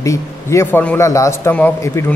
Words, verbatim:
D, ये formula last term of A P ढूंढ